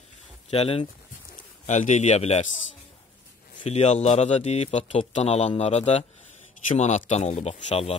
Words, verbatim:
gəlin əldə eləyə bilərsiniz. Filiallara da deyib, topdan alanlara da iki manatdan oldu bax bu şalvar.